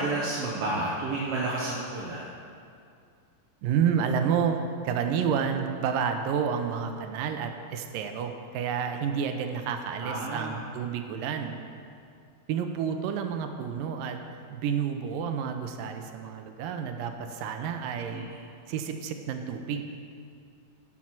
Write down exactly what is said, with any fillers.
Madalas magbaha tuwing malakas ang ulan. Hmm, alam mo, karaniwan, barado ang mga kanal at estero, kaya hindi agad nakakaalis ang Ah, tubig ulan. Pinuputol ang mga puno at binubuo ang mga gusali sa mga lugar na dapat sana ay sisipsip ng tubig.